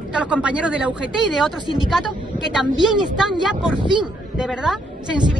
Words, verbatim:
A los compañeros de la U G T y de otros sindicatos que también están ya por fin, de verdad, sensibilizados.